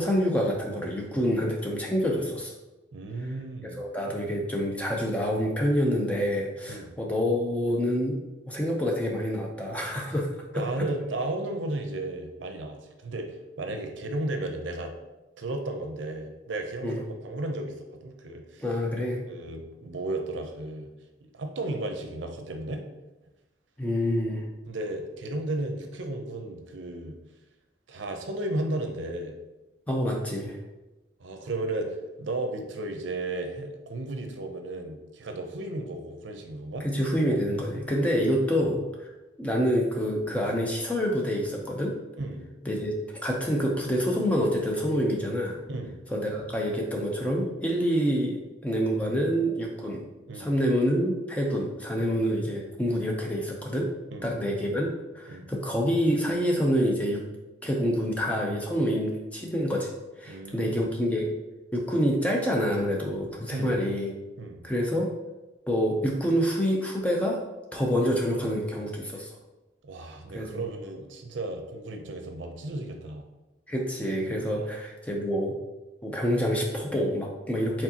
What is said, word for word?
산육아 같은 거를 육군한테 좀 챙겨줬었어. 음. 그래서 나도 이게 좀 자주 나오는 편이었는데 어, 너는 생각보다 되게 많이 나왔다. 나오는 나오는 거는 이제 많이 나왔지. 근데 만약에 개룡되면은 내가 들었던 건데 내가 개룡을 한번 응. 방문한 적이 있었거든. 그 아, 그래? 그 뭐였더라 그 합동인관식인가 그것 때문에. 음, 근데 계룡대는 육해공군 그 다 선후임 한다는데 어, 맞지. 아 그러면은 너 밑으로 이제 공군이 들어오면은 걔가 너 후임인 거고 그런 식인 건가? 그치, 후임이 되는 거지. 근데 이것도 나는 그, 그 안에 시설 부대에 있었거든? 응, 근데 이제 같은 그 부대 소속만 어쨌든 선후임이잖아. 응, 그래서 내가 아까 얘기했던 것처럼 일, 이 내무반은 육군, 응, 삼 내무는 해군, 사 내무는 이제 공군 이렇게 돼 있었거든? 응, 딱 네 개만. 응, 그래서 거기 사이에서는 이제 육해 공군 다 이제 선후임 치는 거지. 근데 이게 응, 웃긴 게 육군이 짧잖아, 아무래도 군 생활이. 응. 그래서 뭐 육군 후, 후배가 더 먼저 전역하는 경우도 있었어. 와, 근데 그래서 그러면은 진짜 공군 입장에서 막 찢어지겠다. 그치. 그래서 이제 뭐, 뭐 병장 십 호봉 막, 막 이렇게